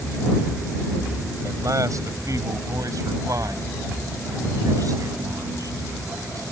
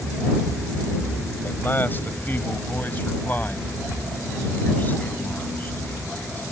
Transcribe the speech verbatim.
At last the feeble voice replied, "Here's to your march."